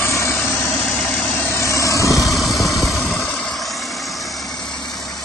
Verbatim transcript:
(no speech)